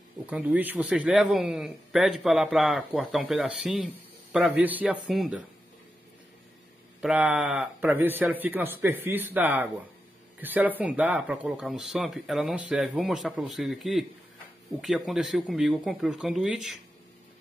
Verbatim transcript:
O canduíte, vocês levam, pede para lá para cortar um pedacinho para ver se afunda. Para para ver se ela fica na superfície da água. Porque se ela afundar para colocar no S A M P, ela não serve. Vou mostrar para vocês aqui o que aconteceu comigo. Eu comprei os canduítes,